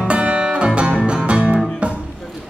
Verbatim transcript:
(no speech)